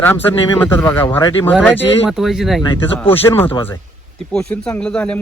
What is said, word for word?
Ram sir नेहमी म्हणतात बघा व्हरायटी महत्वाची महत्वाची नाही, त्याचं पोषण महत्वाचं आहे. ती पोषण चांगलं झाल्यामुळे